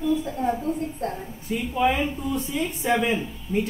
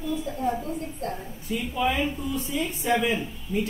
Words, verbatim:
two six seven three point two six seven metre